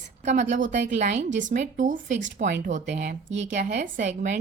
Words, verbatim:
का मतलब होता है एक लाइन जिसमें टू फिक्स्ड पॉइंट होते हैं। ये क्या है? सेगमेंट